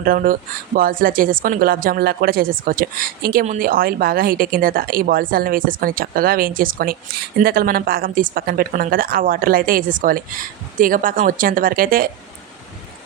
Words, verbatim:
Round బాల్స్లా చేసేసుకొని గులాబ్ జామున్లా కూడా చేసేసుకోవచ్చు. ఇంకేముంది, ఆయిల్ బాగా హీట్ ఎక్కిన తర్వాత ఈ బాల్స్ అన్నీ వేసేసుకొని చక్కగా వేయించేసుకొని ఇందాక మనం పాకం తీసి పక్కన పెట్టుకున్నాం కదా, ఆ వాటర్లో అయితే వేసేసుకోవాలి. తీగ పాకం వచ్చేంత వరకు అయితే